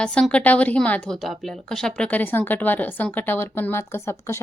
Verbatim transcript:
संकटावरही मात होतो आपल्याला. कशा प्रकारे संकटवर संकटावर पण मात कसा कशा